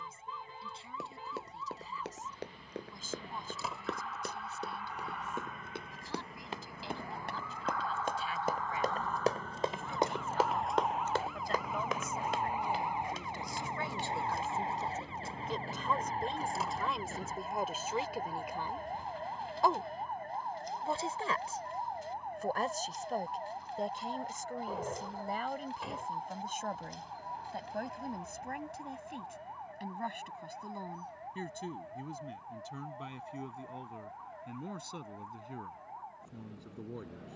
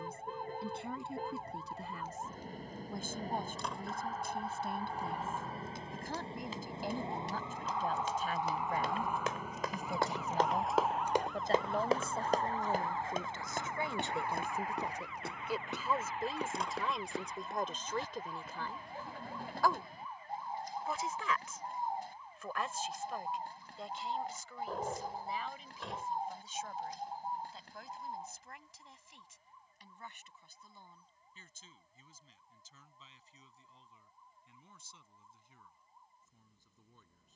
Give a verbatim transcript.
and carried her quickly to the house, where she washed her little tear-stained face. "You can't really do anything much with girls tagging around," he said to his mother. But that long-suffering woman proved strangely unsympathetic. "It has been some time since we heard a shriek of any kind. Oh, what is that?" For as she spoke, there came a scream so loud and piercing from the shrubbery that both women sprang to their feet and rushed across the lawn. Here, too, he was met and turned by a few of the older and more subtle of the hero forms of the warriors.